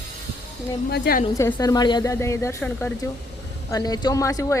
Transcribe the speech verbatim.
ને મજાનું છે. સરમાળિયા દાદાએ દર્શન કરજો. અને ચોમાસું હોય